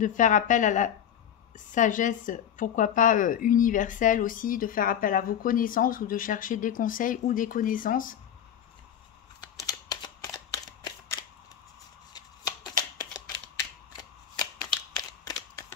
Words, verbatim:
de faire appel à la sagesse, pourquoi pas euh, universelle aussi, de faire appel à vos connaissances ou de chercher des conseils ou des connaissances.